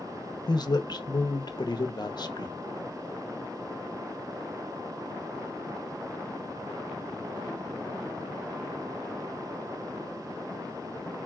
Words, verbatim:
His lips moved, but he did not speak.